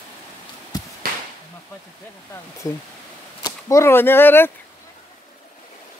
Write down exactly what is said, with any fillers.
Sí. Burro, vení a ver esto.